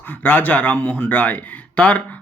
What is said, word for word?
রাজা রামমোহন রায়। তার